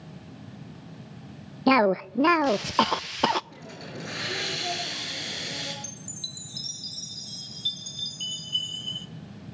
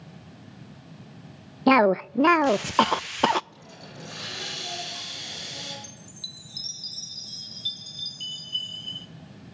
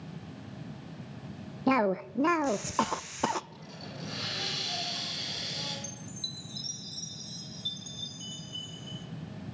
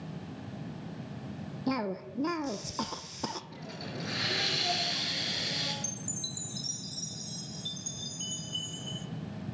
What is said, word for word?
No, no.